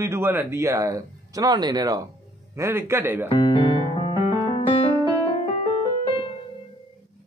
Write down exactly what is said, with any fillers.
ဒီတူကနဲ့တီးရတာကျွန်တော်အနေနဲ့တော့နည်းနည်းကတ်တယ်ဗျ